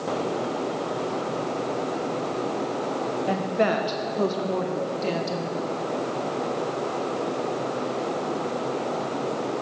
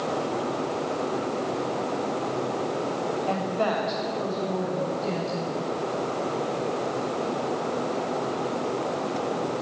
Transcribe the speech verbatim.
And that was rewarded with dead.